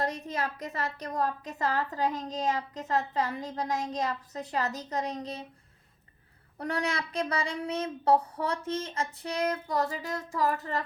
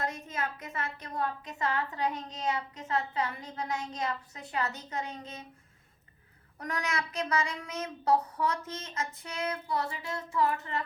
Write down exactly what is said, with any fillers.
रही थी आपके साथ कि वो आपके साथ रहेंगे, आपके साथ फैमिली बनाएंगे, आपसे शादी करेंगे। उन्होंने आपके बारे में बहुत ही अच्छे पॉजिटिव थॉट रख